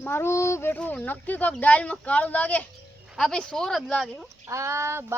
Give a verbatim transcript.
મારું બેટું નક્કી કોક દાલમાં કાળું લાગે. આ ભાઈ સોર જ લાગે. આ